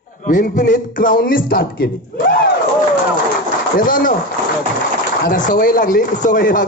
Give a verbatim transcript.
विनपिनीत क्राऊननी start केली. येतात ना आता सवय लागली सवय लागली